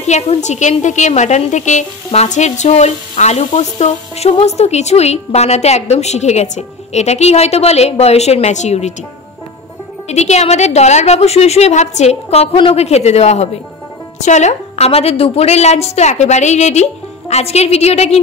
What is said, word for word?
কি এখন চিকেন থেকে মাটন থেকে মাছের ঝোল আলু পোস্ত সমস্ত কিছুই বানাতে একদম শিখে গেছে। এটাকেই হয়তো বলে বয়সের ম্যাচিউরিটি। এদিকে আমাদের ডলার বাবু শুয়ে শুয়ে ভাবছে কখন ওকে খেতে দেওয়া হবে। চলো, আমাদের দুপুরের লাঞ্চ তো একেবারেই রেডি। আজকের ভিডিওটা কিন্তু